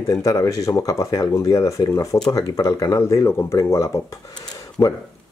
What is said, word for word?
Intentar a ver si somos capaces algún día de hacer unas fotos aquí para el canal de Lo compré en Wallapop. Bueno,